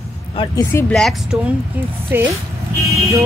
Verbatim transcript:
और इसी black stone की से जो